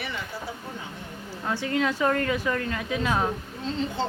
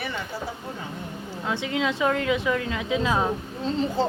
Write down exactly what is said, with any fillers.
Ayan na, tatampo na. Oh, sige na, sorry na, sorry na. Ito na. Yung mukha